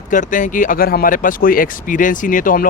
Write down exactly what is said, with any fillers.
करते हैं कि अगर हमारे पास कोई एक्सपीरियंस ही नहीं है तो हम लोग